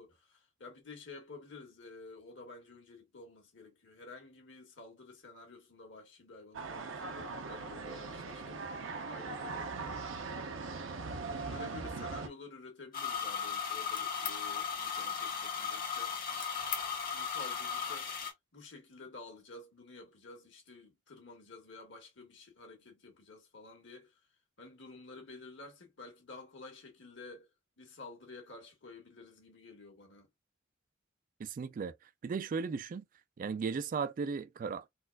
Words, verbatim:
Ya bir de şey yapabiliriz. E, o da bence öncelikli olması gerekiyor. Herhangi bir saldırı senaryosunda vahşi bir hayvan. Böyle senaryolar üretebiliriz abi. Bu şekilde dağılacağız, bunu yapacağız, işte tırmanacağız veya başka bir şey, hareket yapacağız falan diye hani durumları belirlersek belki daha kolay şekilde bir saldırıya karşı koyabiliriz gibi geliyor bana. Kesinlikle. Bir de şöyle düşün. Yani gece saatleri kara,